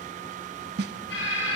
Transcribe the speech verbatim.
(no speech)